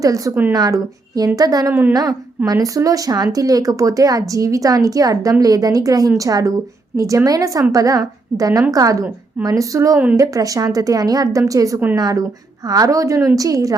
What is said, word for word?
తెలుసుకున్నాడు. ఎంత ధనమున్నా మనసులో శాంతి లేకపోతే ఆ జీవితానికి అర్థం లేదని గ్రహించాడు. నిజమైన సంపద ధనం కాదు, మనసులో ఉండే ప్రశాంతతే అని అర్థం చేసుకున్నాడు. ఆ రోజు నుంచి